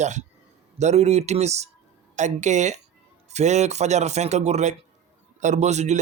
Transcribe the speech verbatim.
daruri timis ak gee feek fajar fenkagul rek heure boo si julee